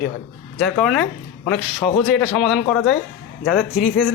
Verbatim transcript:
হয়, যার কারণে অনেক সহজে এটা সমাধান করা যায়। যাদের থ্রি ফেজ